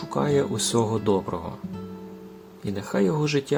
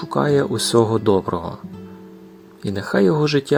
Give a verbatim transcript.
шукає усього доброго, і нехай його життя